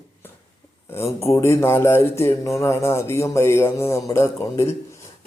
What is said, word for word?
കൂടി നാലായിരത്തി എണ്ണൂറാണ് അധികം വൈകാതെ നമ്മുടെ അക്കൗണ്ടിൽ